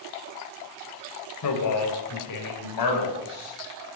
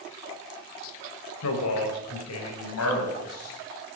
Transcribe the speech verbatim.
Cobalt containing marbles.